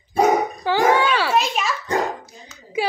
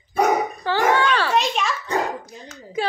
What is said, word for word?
À.